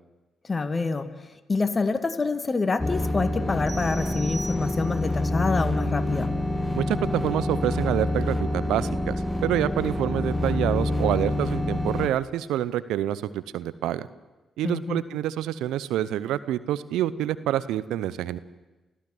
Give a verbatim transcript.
Ya veo. ¿Y las alertas suelen ser gratis o hay que pagar para recibir información más detallada o más rápida? Muchas plataformas ofrecen alertas gratuitas básicas, pero ya para informes detallados o alertas en tiempo real sí suelen requerir una suscripción de paga. Y los Ujú. boletines de asociaciones suelen ser gratuitos y útiles para seguir tendencias generales.